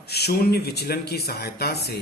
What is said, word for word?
शून्य विचलन की सहायता से